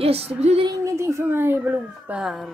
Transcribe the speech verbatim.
Yes, dat bedoelde hij niet van mij, bloedbaar.